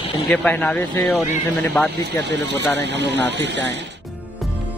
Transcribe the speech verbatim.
इनके पहनावे से और इनसे मैंने बात भी किया तो लोग बता रहे हैं कि हम लोग नासिक से आए हैं।